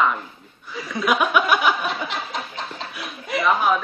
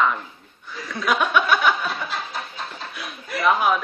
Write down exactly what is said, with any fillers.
大鱼，然后